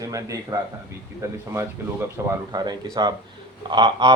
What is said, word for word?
मैं देख रहा था अभी कि दलित समाज के लोग अब सवाल उठा रहे हैं कि साहब आप